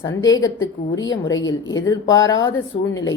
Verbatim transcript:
சந்தேகத்துக்கு உரிய முறையில் எதிர்பாராத சூழ்நிலை